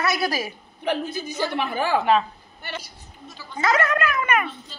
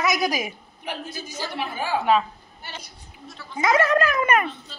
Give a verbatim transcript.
খাইকে দে লুচি দিছে তোমার না না না না